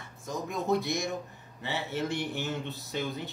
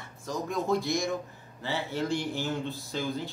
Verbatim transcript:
sobre o Ruggiero, né? Ele, em um dos seus